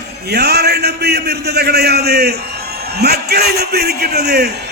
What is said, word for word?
யாரை நம்பியும் இருந்தது கிடையாது, மக்களை நம்பி இருக்கின்றது.